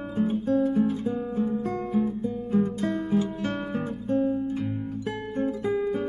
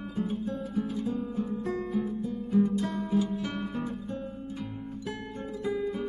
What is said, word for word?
(no speech)